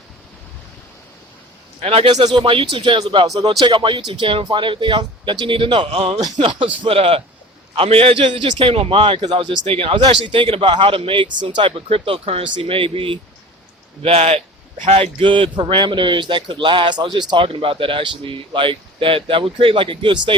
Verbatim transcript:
And I guess that's what my YouTube channel is about. So go check out my YouTube channel and find everything else that you need to know. Um, but uh, I mean, it just, it just came to my mind because I was just thinking, I was actually thinking about how to make some type of cryptocurrency maybe that had good parameters that could last. I was just talking about that actually, like that, that would create like a good stable